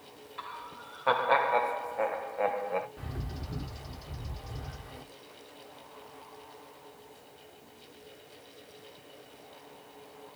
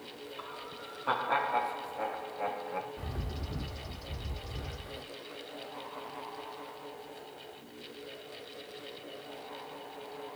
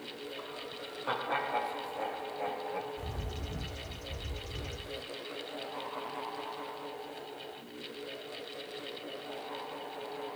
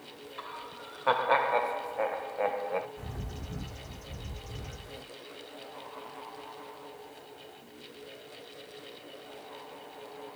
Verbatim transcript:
(no speech)